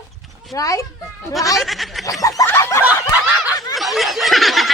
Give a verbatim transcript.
Right? Right?